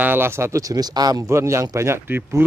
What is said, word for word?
Salah satu jenis ambon yang banyak diburu